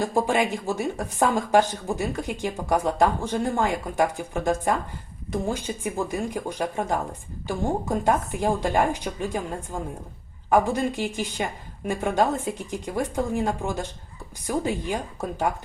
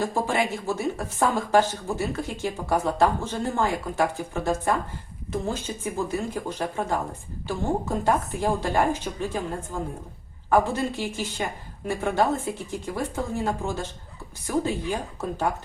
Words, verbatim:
В попередніх будинках, в самих перших будинках, які я показала, там уже немає контактів продавця, тому що ці будинки вже продались. Тому контакти я удаляю, щоб людям не дзвонили. А будинки, які ще не продались, які тільки виставлені на продаж, всюди є контакт.